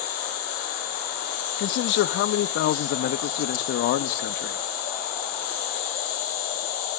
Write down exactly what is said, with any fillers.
Consider, sir, how many thousands of medical students there are in this country.